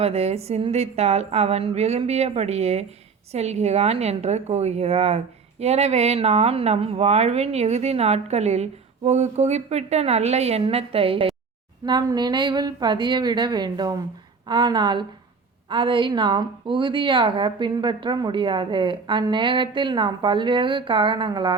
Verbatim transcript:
அதாவது சிந்தித்தால் அவன் விரும்பியபடியே செல்கிறான் என்று கூறுகிறார். எனவே நாம் நம் வாழ்வின் இறுதி நாட்களில் ஒரு குறிப்பிட்ட நல்ல எண்ணத்தை நம் நினைவில் பதியவிட வேண்டும். ஆனால் அதை நாம் உறுதியாக பின்பற்ற முடியாது. அந்நேரத்தில் நாம் பல்வேறு காரணங்களால்